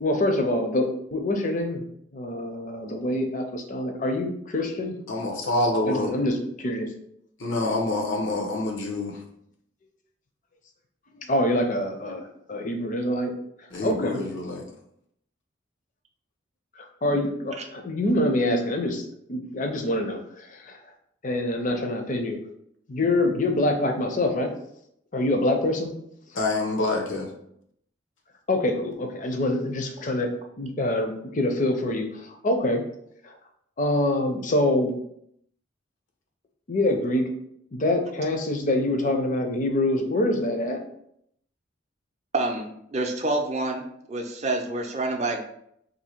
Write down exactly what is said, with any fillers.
Well, first of all, the, what's your name? Uh, the way apostolic. Are you Christian? I'm a follower. I'm, I'm just curious. No, I'm a, I'm a, I'm a Jew. Oh, you're like a, a, a Hebrew Israelite? Hebrew okay. Israelite. Are you, you mind me asking? I'm just, I just want to know. And I'm not trying to offend you. You're, you're black like myself, right? Are you a black person? I am black, yes. Okay, cool. Okay, I just wanted, just trying to uh, get a feel for you. Okay. Um. So, yeah, Greek. That passage that you were talking about in Hebrews, where is that at? Um. There's twelve one, which says we're surrounded by